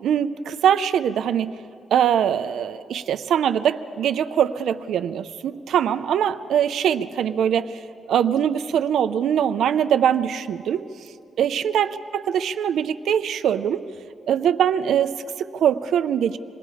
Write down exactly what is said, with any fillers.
Imm, kızlar şey dedi, hani, eee, işte, "Sen arada gece korkarak uyanıyorsun." Tamam ama, eee, şeydik, hani, böyle, eee, bunun bir sorun olduğunu ne onlar ne de ben düşündüm. Eee, şimdi erkek arkadaşımla birlikte yaşıyorum, eee, ve ben, eee, sık sık korkuyorum gece